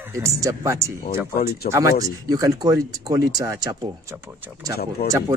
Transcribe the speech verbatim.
It's chapati. Or chapati. You call it chapori. You can call it call it uh, chapo. Chapo. Chapo. Chapo. Chapo.